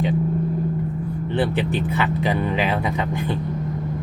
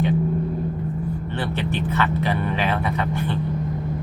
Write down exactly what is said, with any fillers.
จะเริ่มจะติดขัดกันแล้วนะครับ